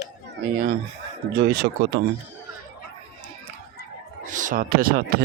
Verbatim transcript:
અહીંયા જોઈ શકો તમે સાથે સાથે